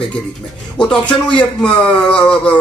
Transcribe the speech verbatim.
के बीच में वो तो ऑप्शन हुई है